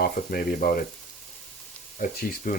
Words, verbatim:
off with maybe about a, a teaspoon